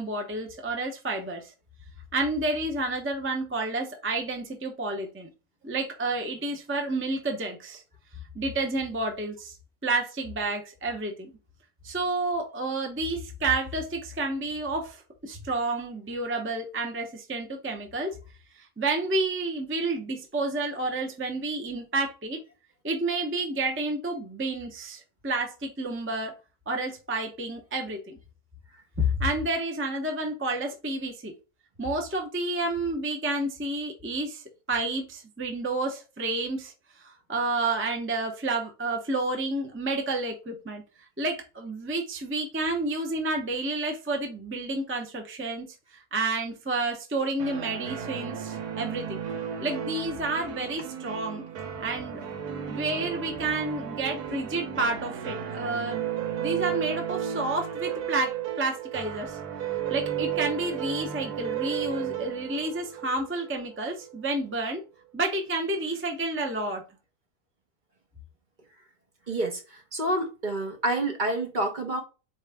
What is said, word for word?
bottles or else fibers. And there is another one called as high density polythene, like uh, it is for milk jugs, detergent bottles, plastic bags, everything. So uh, these characteristics can be of strong, durable, and resistant to chemicals. When we will disposal or else when we impact it, it may be get into bins, plastic lumber, or else piping, everything. And there is another one called as P V C. Most of the um, we can see is pipes, windows, frames, uh, and uh, flo- uh, flooring, medical equipment, like which we can use in our daily life for the building constructions and for storing the medicines, everything. Like these are very strong, and where we can get rigid part of it. Uh, these are made up of soft with pla- plasticizers. Like it can be recycled, reuse, releases harmful chemicals when burned, but it can be recycled a lot. Yes. So uh, I'll I'll talk about